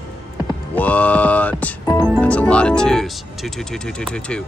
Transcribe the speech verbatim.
What? That's a lot of twos. Two, two, two, two, two, two, two.